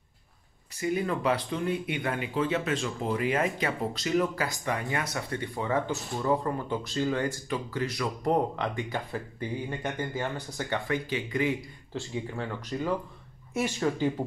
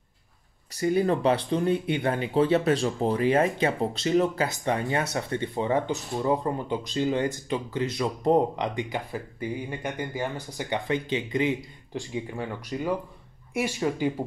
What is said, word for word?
Ξύλινο μπαστούνι ιδανικό για πεζοπορία και από ξύλο καστανιάς αυτή τη φορά, το σκουρόχρωμο το ξύλο έτσι, το γκριζοπό αντικαφετή, είναι κάτι ενδιάμεσα σε καφέ και γκρι το συγκεκριμένο ξύλο, ίσιο τύπου